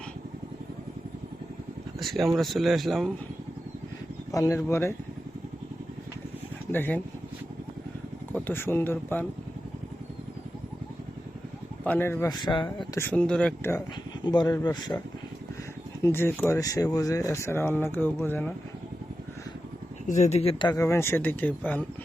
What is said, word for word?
আজকে আমরা চলে আসলাম পানের পরে। দেখেন কত সুন্দর পান, পানের ব্যবসা এত সুন্দর একটা বরের ব্যবসা, যে করে সে বোঝে, এছাড়া অন্য কেউ বোঝে না। যেদিকে তাকাবেন সেদিকেই পান।